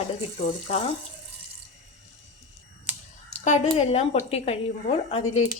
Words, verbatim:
കടുക് ഇട്ട് കൊടുക്കാം. കടുകെല്ലാം പൊട്ടി കഴിയുമ്പോൾ അതിലേക്ക്